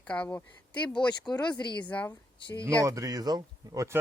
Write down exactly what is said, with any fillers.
Цікаво. Ти бочку розрізав? Чи ну, як? Одрізав. Оце